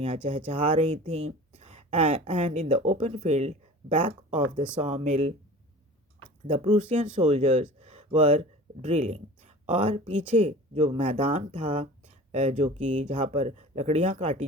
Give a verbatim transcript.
चहचहा रही थीं. And in the open field back of the sawmill, the Prussian soldiers were drilling. और पीछे जो मैदान था जो कि जहाँ पर लकड़ियाँ काटी